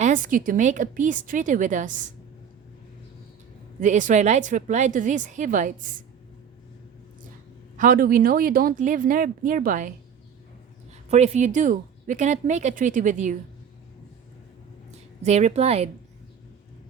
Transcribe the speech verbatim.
ask you to make a peace treaty with us." The Israelites replied to these Hivites, "How do we know you don't live near, nearby? For if you do, we cannot make a treaty with you." They replied,